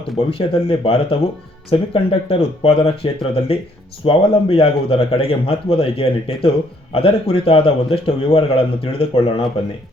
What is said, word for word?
ಮತ್ತು ಭವಿಷ್ಯದಲ್ಲಿ ಭಾರತವು ಸೆಮಿಕಂಡಕ್ಟರ್ ಉತ್ಪಾದನಾ ಕ್ಷೇತ್ರದಲ್ಲಿ ಸ್ವಾವಲಂಬಿಯಾಗುವುದರ ಕಡೆಗೆ ಮಹತ್ವದ ಹೆಜ್ಜೆಯನ್ನಿಟ್ಟಿದ್ದು, ಅದರ ಕುರಿತಾದ ಒಂದಷ್ಟು ವಿವರಗಳನ್ನು ತಿಳಿದುಕೊಳ್ಳೋಣ ಬನ್ನಿ.